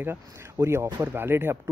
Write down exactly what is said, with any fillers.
और ये offer valid है अप टू